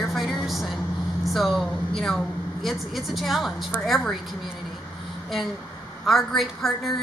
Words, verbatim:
firefighters, and so, you know, it's it's a challenge for every community. And our great partners